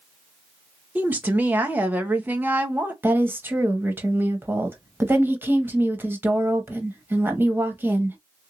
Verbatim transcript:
Seems to me I have everything I want. That is true, returned Leopold. But then he came to me with his door open and let me walk in.